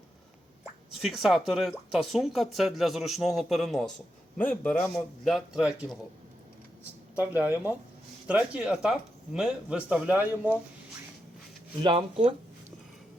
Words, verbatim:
Фіксатори та сумка – це для зручного переносу. Ми беремо для трекінгу. Вставляємо. Третій етап – ми виставляємо лямку